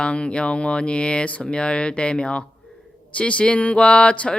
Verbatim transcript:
영원히 소멸되며 지신과 철